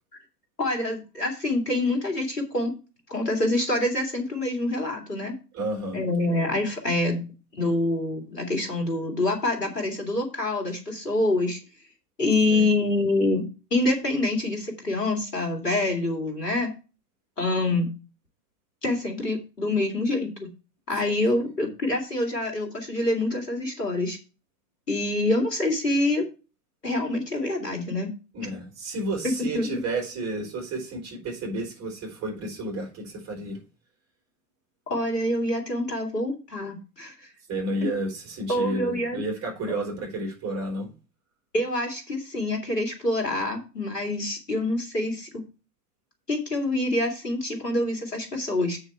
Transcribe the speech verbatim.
Olha, assim, tem muita gente que con conta essas histórias e é sempre o mesmo relato, né. Aham. Eh, aí f eh, do da questão do do apa da aparência do local, das pessoas, Sim. e independente de ser criança, velho, né, hã, é sempre do mesmo jeito. Aí eu eu cri assim, eu já eu gosto de ler muito essas histórias, e eu não sei se realmente é verdade, né. É. Se você tivesse se você sentir percebesse que você foi para esse lugar, o que que você faria? Olha, eu ia tentar voltar. Você não ia se Ou eu sentir não ia ia ficar curiosa para querer explorar, não? Eu acho que sim, ia querer explorar, mas eu não sei se o que que eu iria sentir quando eu visse essas pessoas.